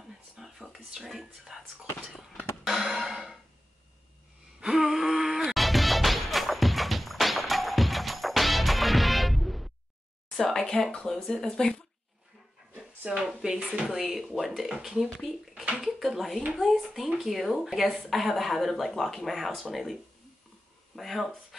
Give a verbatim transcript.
It's not focused right, so that's cool too. So I can't close it, that's my So basically one day, can you be, can you get good lighting please? Thank you. I guess I have a habit of like locking my house when I leave my house.